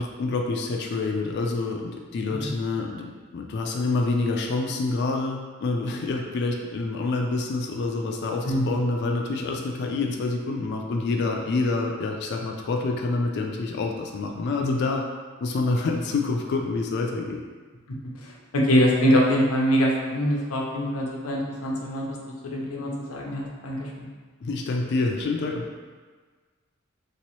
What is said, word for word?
unglaublich saturated. Also, die Leute, ne, du hast dann immer weniger Chancen gerade, äh, ja, vielleicht im Online-Business oder so was da Mhm. aufzubauen, ne, weil natürlich alles 'ne K I in zwei Sekunden macht und jeder jeder, ja, ich sage mal, Trottel kann damit ja natürlich auch das machen, ne? Also, da muss man dann in Zukunft gucken, wie's weitergeht. Mhm. Okay, das klingt auf jeden Fall mega spannend. Das war auf jeden Fall super interessant zu hören, was du zu dem Thema zu sagen hast. Dankeschön. Ich danke dir. Schönen Tag noch.